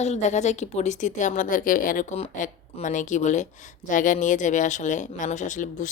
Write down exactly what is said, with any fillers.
আসলে দেখা যায় কি পরিস্থিতি আমাদেরকে এরকম এক মানে কি বলে জায়গায় নিয়ে যাবে, আসলে মানুষ আসলে